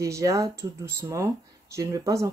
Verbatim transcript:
déjà tout doucement. Je ne vais pas encore